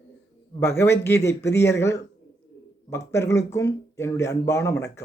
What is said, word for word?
பகவத்கீதை பிரியர்கள் பக்தர்களுக்கும் என்னுடைய அன்பான வணக்கம்.